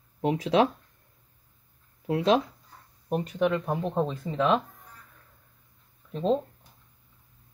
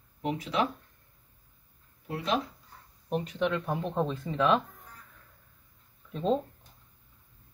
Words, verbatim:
멈추다, 돌다, 멈추다를 반복하고 있습니다. 그리고